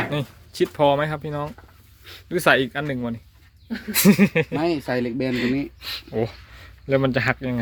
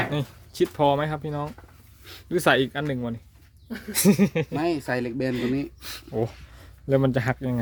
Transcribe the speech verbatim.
นี่ชิดพอไหมครับพี่น้องหรือใส่อีกอันหนึ่งวะนี่ ไม่ใส่เหล็กแบนตรงนี้โอ้แล้วมันจะหักยังไง